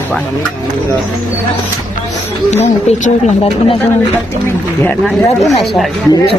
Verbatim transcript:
Nang picture lang dati na sa. Dati na siya.